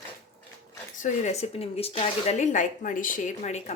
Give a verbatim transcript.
So ಈ recipe ನಿಮ್ಗೆ ಇಷ್ಟ ಆಗಿದ್ದಲ್ಲಿ ಲೈಕ್ ಮಾಡಿ, ಶೇರ್ ಮಾಡಿ.